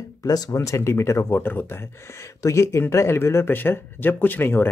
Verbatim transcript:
Plus one centimetre of water होता है। तो ये इंट्रा एल्वियोलर प्रेशर जब कुछ नहीं हो रहा